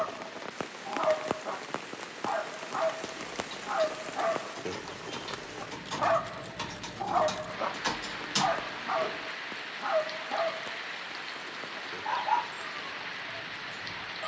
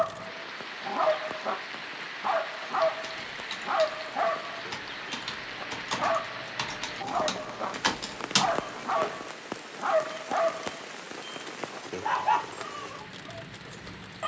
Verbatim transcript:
(no speech)